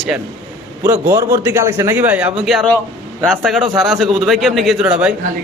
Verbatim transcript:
পুরো ঘর ভর্তি কালেকশন নাকি ভাই? আপনি কি আরো রাস্তাঘাটও সারা আছে কবুতর ভাই? কেমনি কি জোড়া ভাই?